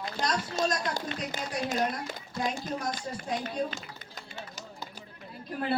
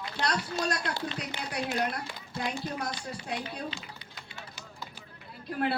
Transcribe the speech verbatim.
Craft ಮೂಲಕ ಕುರಿತು ಅಂತ ಹೇಳೋಣ. Thank you masters, thank you thank you madam.